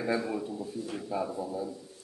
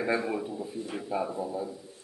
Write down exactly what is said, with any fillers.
Nem voltunk a fürdőkádban, nem.